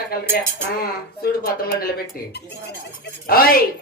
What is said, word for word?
చూడు పత్రంలో నిలబెట్టి ఓయ్